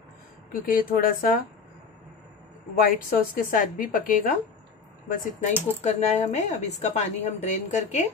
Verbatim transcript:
क्योंकि ये थोड़ा सा वाइट सॉस के साथ भी पकेगा। बस इतना ही कुक करना है हमें। अब इसका पानी हम ड्रेन करके